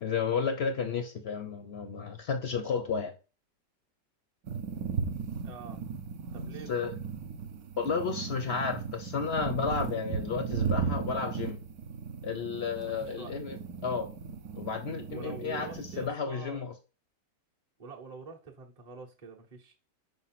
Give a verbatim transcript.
زي ما بقول لك كده كان نفسي فاهم، ما, ما ما خدتش الخطوه يعني. اه. طب ليه بس بقى؟ والله بص مش عارف، بس انا بلعب يعني دلوقتي سباحه وبلعب جيم. ال اصلا. الام اه وبعدين الام ام ولو ايه عكس ورحت يا السباحه والجيم اسطى، اصلا. ولا ولو رحت فانت خلاص كده مفيش.